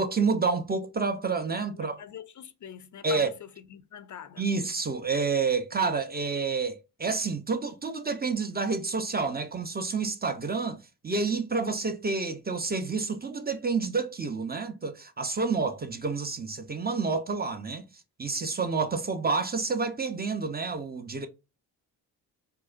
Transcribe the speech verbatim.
aqui mudar um pouco para, né, para fazer o suspense, né? É, Parece eu fico encantada. Isso, é, cara, é, é assim, tudo, tudo depende da rede social, né? Como se fosse um Instagram, e aí para você ter, ter o serviço, tudo depende daquilo, né? A sua nota, digamos assim, você tem uma nota lá, né? E se sua nota for baixa, você vai perdendo, né? O direito